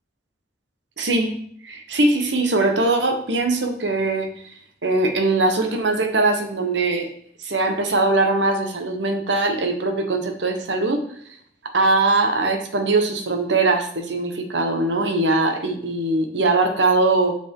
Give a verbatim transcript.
Sí, sí, sí, sí, sobre todo pienso que eh, en las últimas décadas en donde se ha empezado a hablar más de salud mental, el propio concepto de salud ha, ha expandido sus fronteras de significado, ¿no? Y ha, y, y, y ha abarcado